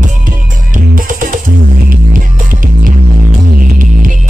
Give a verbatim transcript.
(no speech)